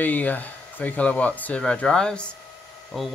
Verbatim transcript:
Three, uh, three kilowatt servo drives, all